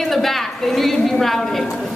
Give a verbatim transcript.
In the back, they knew you'd be rowdy.